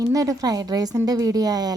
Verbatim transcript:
ഇന്നൊരു ഫ്രൈഡ് റൈസിൻ്റെ വീഡിയോ ആയാലും